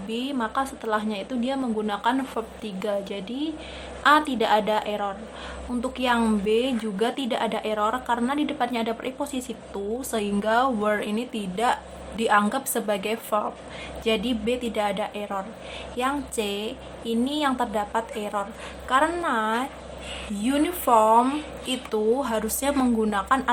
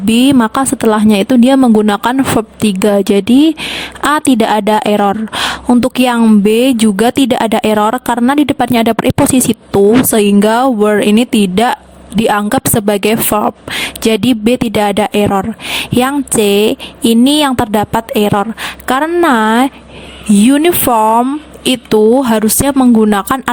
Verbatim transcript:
be, maka setelahnya itu dia menggunakan verb tiga. Jadi A tidak ada error. Untuk yang B juga tidak ada error karena di depannya ada preposisi to, sehingga were ini tidak dianggap sebagai verb. Jadi B tidak ada error. Yang C ini yang terdapat error karena uniform itu harusnya menggunakan